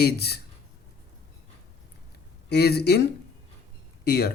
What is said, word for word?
age, age in year.